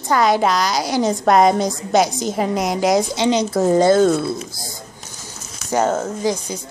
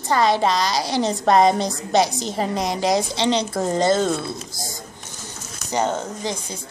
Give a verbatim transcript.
tie-dye, and it's by Miss Betsy Hernandez, and it glows. So this is